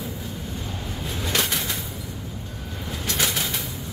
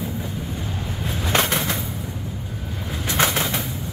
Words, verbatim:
(no speech)